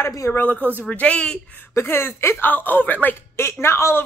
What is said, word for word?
gotta be a roller coaster for Jade because it's all over. Like, it not all over